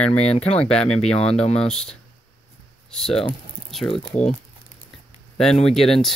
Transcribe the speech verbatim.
Iron Man, kind of like Batman Beyond almost. So it's really cool. Then we get into